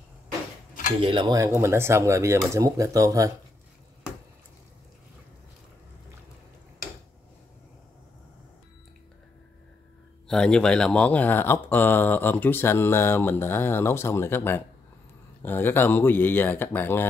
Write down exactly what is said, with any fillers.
Như vậy là món ăn của mình đã xong rồi, bây giờ mình sẽ múc gato thôi. À, như vậy là món ốc uh, ôm chuối xanh uh, mình đã nấu xong này các bạn. À, rất cảm ơn quý vị và các bạn